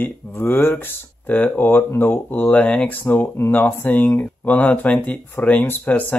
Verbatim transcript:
works. There are no lags, no nothing. one hundred twenty frames per second.